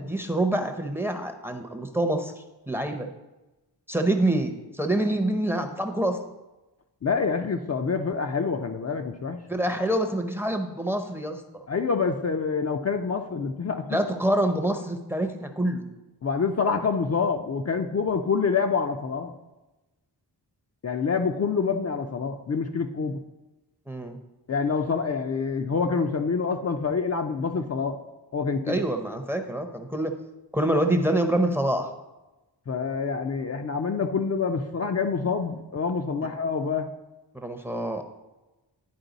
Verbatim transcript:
مديش ربع في المية عن مستوى مصر اللعيبه. السعوديه مين؟ السعوديه مين مين اللي بتلعب كوره اصلا؟ لا يا اخي السعوديه فرقه حلوه خلي بالك مش وحشه. فرقه حلوه بس ما تجيش حاجه بمصر يا اسطى. ايوه بس لو كانت مصر اللي بتلعب لا تقارن بمصر في تاريخنا كله. وبعدين صلاح كان مصاب وكان كوبا كل لعبه على صلاح. يعني لعبه كله مبني على صلاح، دي مشكله كوبا. امم يعني لو صلاح يعني هو كانوا مسمينه اصلا فريق يلعب بالباص لصلاح، هو كان كده. ايوه ما فاكر اه كان كل كل ما الواد يتزنق يقوم رامي صلاح. فيعني احنا عملنا كل ما بس صلاح جاي مصاب، راموس الله يحرقه بقى. راموس اه